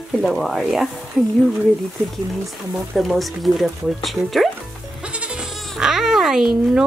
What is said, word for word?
Hello, Aria. Are you ready to give me some of the most beautiful children? I know.